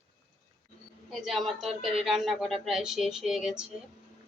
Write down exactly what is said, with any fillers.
এই যে আমার তরকারি রান্না করা প্রায় শেষ হয়ে গেছে।